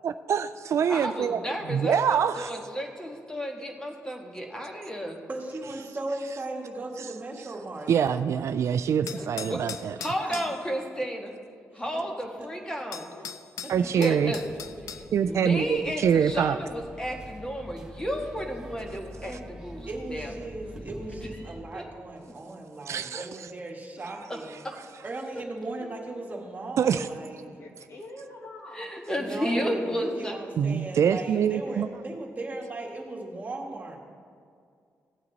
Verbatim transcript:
I was Twins. nervous. I was Yeah. going straight to the store and get my stuff and get out of here. But she was so excited to go to the Metro Mart. Yeah, yeah, yeah. She was excited What? about that. Hold on, Christina. Hold the freak on. Her cherry. She was having Me and cherry Tashonda pops. was acting normal. You were the one that was acting It was bullshit now. just, it was just a lot going on. Like they were there shopping early in the morning, like it was a mall. Like you You know, was you know what I'm saying? Like they Definitely. were, they were there like it was Walmart.